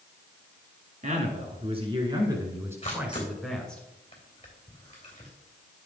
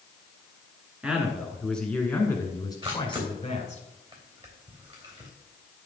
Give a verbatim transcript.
Annabelle, who is a year younger than you, is twice as advanced.